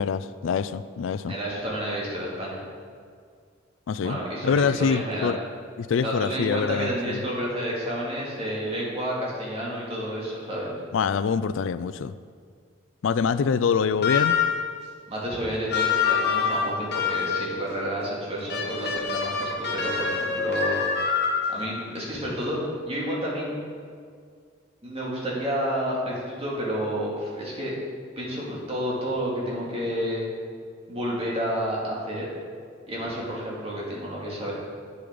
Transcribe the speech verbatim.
Verás, la ESO, la ESO. La ESO también la había visto de España. Ah, sí. Bueno, Es historia, verdad, historia sí. Geor- general. Historia y Ta- Ten en geografía, es cuenta verdad que que tendrías que sí. volver a hacer exámenes de lengua, castellano y todo eso, ¿sabes? Bueno, tampoco importaría mucho. Matemáticas y todo lo llevo bien. Mates obviamente todo eso te haría mucho más fácil porque si tu carrera has hecho eso, pues no tendría más riesgo. Pero, por ejemplo, a mí, es que sobre todo, yo igual también me gustaría el instituto, pero uf, es que pienso por todo, todo lo que tengo que volver a hacer. Y además yo, por ejemplo, que tengo novia, ¿sabes?